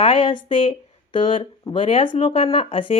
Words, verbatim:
काय असते तर बऱ्याच लोकांना असे